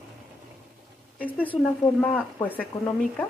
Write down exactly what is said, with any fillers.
Esta es una forma pues económica